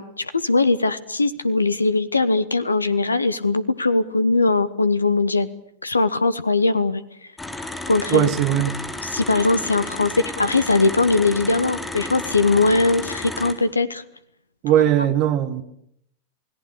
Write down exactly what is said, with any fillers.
Je pense, ouais, les artistes ou les célébrités américaines en général, elles sont beaucoup plus reconnues en- au niveau mondial, que ce soit en France ou ailleurs en vrai. Entre Ouais, c'est vrai. si par exemple c'est un français, après ça dépend bien évidemment. Des fois c'est moins fréquent peut-être. Ouais, non.